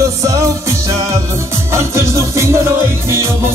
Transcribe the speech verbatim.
Fechada antes do fim da noite eu vou